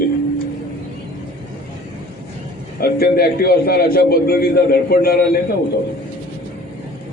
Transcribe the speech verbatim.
अत्यंत ऍक्टिव्ह असणार अशा पद्धतीचा धडपडणारा नेता होता.